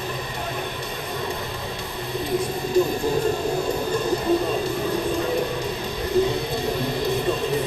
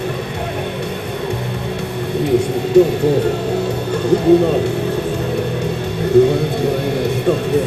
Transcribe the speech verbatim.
Don't cause it. We do not. We want to stop here.